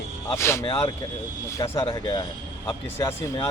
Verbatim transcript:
आपका मेयार कैसा रह गया है, आपकी सियासी मेयार